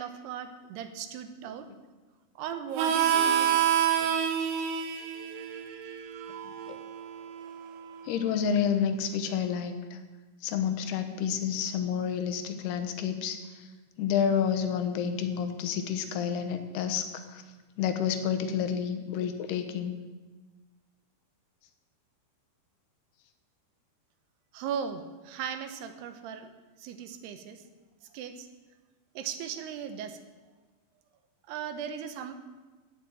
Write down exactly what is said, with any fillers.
of heart that stood out, or what it was a real mix which I liked. Some abstract pieces, some more realistic landscapes. There was one painting of the city skyline at dusk that was particularly breathtaking. Oh, I'm a sucker for city spaces, scapes, especially at dusk. Uh, there is a some